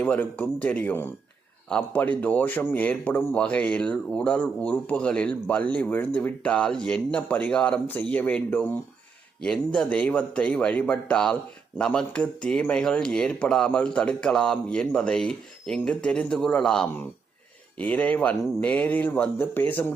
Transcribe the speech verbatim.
இவருக்கும் தெரியும். அப்படி தோஷம் ஏற்படும் வகையில் உடல் உறுப்புகளில் பல்லி விழுந்துவிட்டால் என்ன பரிகாரம் செய்ய வேண்டும், எந்த தெய்வத்தை வழிபட்டால் நமக்கு தீமைகள் ஏற்படாமல் தடுக்கலாம் என்பதை இங்கு தெரிந்து கொள்ளலாம். இறைவன் நேரில் வந்து பேச